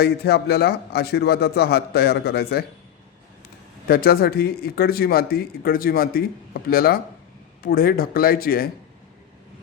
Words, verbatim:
इथे आपल्याला आशीर्वादाचा हात तयार करायचा आहे. त्याच्यासाठी इकडची माती इकडची माती आपल्याला पुढे ढकलायची आहे.